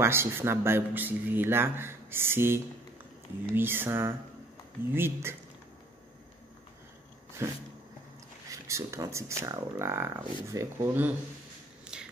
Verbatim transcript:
chiffre n'a pas pour suivre là, c'est huit cent huit. C'est authentique ça là, ouvert comme nous.